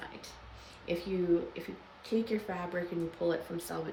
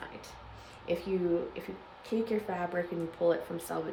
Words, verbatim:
If you if you take your fabric and you pull it from selvage